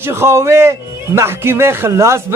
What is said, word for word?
شخوه محکمه خلاص